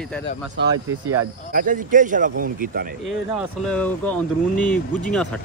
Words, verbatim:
Massage थे सी अज। अच्छा जी क्या शरा फोन किया ने? ये ना असल अंदरूनी गुज्जियां